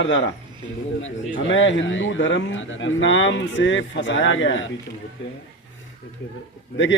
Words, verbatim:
धारा हमें हिंदू धर्म नाम से फंसाया गया है। देखिए